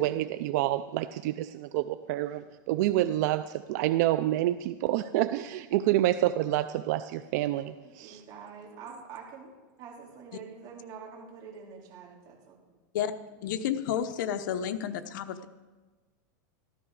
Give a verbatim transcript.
way that you all like to do this in the Global Prayer Room, but we would love to, I know many people, including myself, would love to bless your family. Guys, I'll, I can pass this link. Just let me know. I'm going to put it in the chat if that's okay. Yeah, you can post it as a link on the top of the